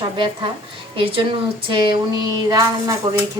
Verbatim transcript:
ব্যথা, এর জন্য হচ্ছে উনি রান্না করে